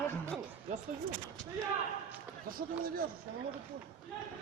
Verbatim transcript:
Я стою. За что ты меня вяжешь? Я не могу понял.